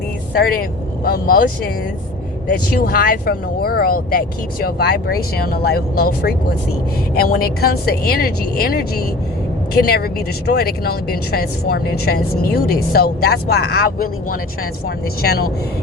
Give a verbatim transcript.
these certain emotions that you hide from the world that keeps your vibration on a low frequency. And when it comes to energy, energy can never be destroyed. It can only be transformed and transmuted. So that's why I really want to transform this channel